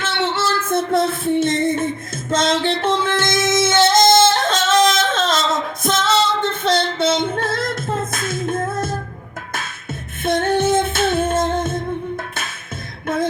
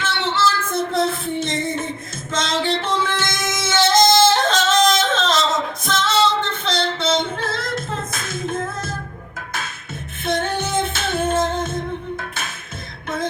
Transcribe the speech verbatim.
Bagay pumiliya sa defender na pasiya.